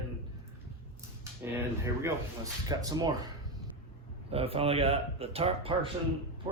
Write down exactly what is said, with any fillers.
And here we go, let's cut some more. So I finally got the tarp portion